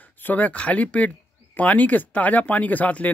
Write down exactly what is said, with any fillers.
सुबह खाली पेट पानी के ताज़ा पानी के साथ लेना।